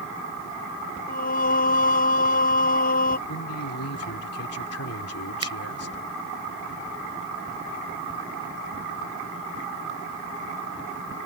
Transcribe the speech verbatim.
When do you leave here to catch your train, Jude? She asked.